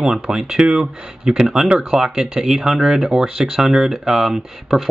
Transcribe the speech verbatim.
one point two. You can underclock it to eight hundred or six hundred um, performance.